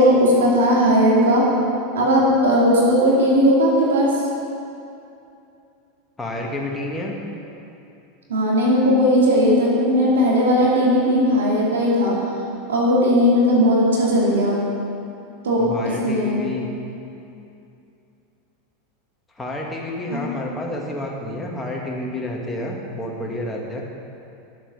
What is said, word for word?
तो उसका था हायर का। अब आप अ, उसका कोई टीवी होगा आपके पास? फायर के भी टीवी है। हाँ नहीं, मेरे को वही चाहिए था क्योंकि मेरा पहले वाला टीवी भी हायर का ही था और वो टीवी मतलब बहुत अच्छा चल गया, तो तो हायर टीवी इसलिए। भी हायर टीवी भी है हमारे पास, ऐसी बात नहीं है, हायर टीवी भी रहते हैं, बहुत बढ़िया रहते हैं।